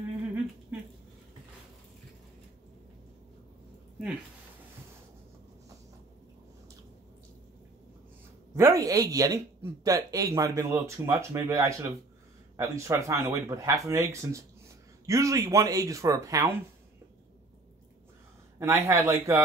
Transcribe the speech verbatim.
Mm. Very eggy. I think that egg might have been a little too much. Maybe I should have at least tried to find a way to put half an egg, since usually one egg is for a pound. And I had like... Uh,